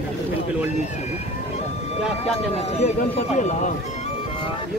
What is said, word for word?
क्या क्या कहना चाहिए गणपति